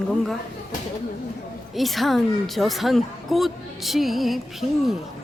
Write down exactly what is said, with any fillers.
건가? 이산 저산 꽃이 피니